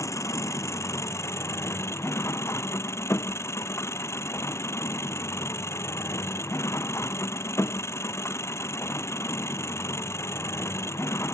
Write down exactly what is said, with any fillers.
(no speech)